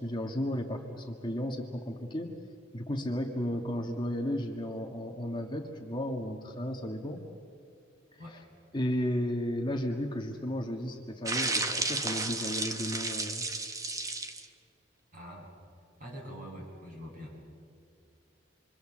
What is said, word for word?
plusieurs jours, les parkings sont payants, c'est trop compliqué. Du coup, c'est vrai que quand je dois y aller, j'y vais en, en- en navette, tu vois, ou en train, ça dépend. Ouais. Et là, j'ai vu que justement, jeudi, c'était férié, et c'est pour ça qu'on m'oblige à y aller demain. euh. Ah. Ah d'accord, ouais, ouais, ouais, je vois bien.